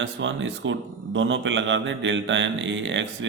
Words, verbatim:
S one, इसको दोनों पे लगा दें, डेल्टा एन ए एक्स